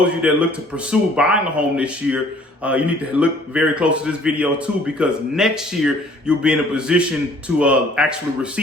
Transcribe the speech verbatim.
Those of you that look to pursue buying a home this year, uh, you need to look very close to this video too, because next year you'll be in a position to uh, actually receive